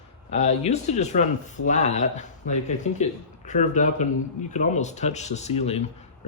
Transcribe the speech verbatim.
Uh, used to just run flat, like I think it curved up and you could almost touch the ceiling.